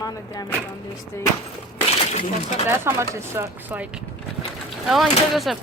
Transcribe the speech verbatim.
A lot of damage on this thing. That's, that's how much it sucks. Like, it only took us a